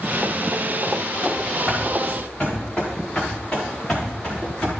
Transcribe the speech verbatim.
(no speech)